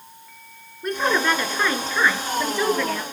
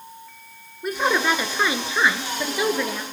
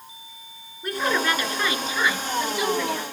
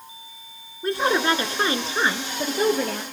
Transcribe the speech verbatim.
We've had a rather trying time, but it's over now.